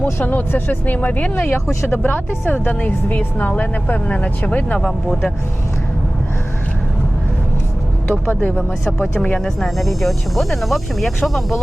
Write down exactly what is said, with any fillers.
Тому що ну, це щось неймовірне, я хочу добратися до них, звісно, але не впевнена, чи видно вам буде. То подивимося, потім я не знаю на відео, чи буде. Ну, в общем, якщо вам було